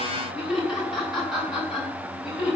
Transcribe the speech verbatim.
(no speech)